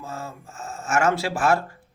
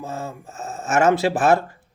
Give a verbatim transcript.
आराम से बाहर